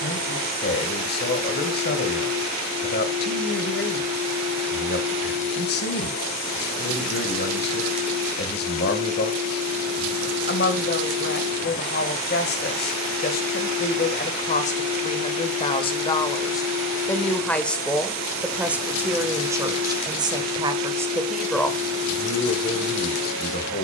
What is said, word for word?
and saw a little southerner about two years of age coming up and singing. A little dirty youngster and his marble box. Among those wrecked were the Hall of Justice, just completed at a cost of three hundred thousand dollars, the new high school, the Presbyterian Church, and Saint Patrick's Cathedral. New of the leaves through the whole